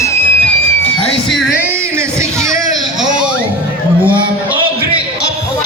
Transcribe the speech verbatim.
Ay, si Rain Ezekiel. Oh, guwapo. Oh, great. Oh,